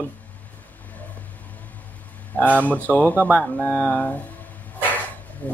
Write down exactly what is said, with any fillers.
à, một số các bạn à,